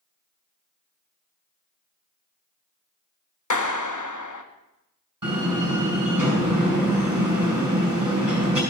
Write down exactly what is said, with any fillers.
(no speech)